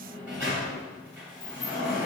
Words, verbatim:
(no speech)